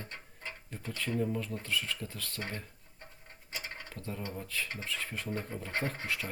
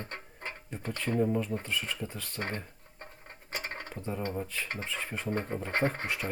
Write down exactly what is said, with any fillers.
pod można troszeczkę też sobie podarować na przyspieszonych obrotach, puszczając.